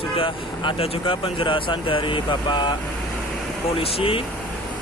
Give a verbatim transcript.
Sudah ada juga penjelasan dari Bapak polisi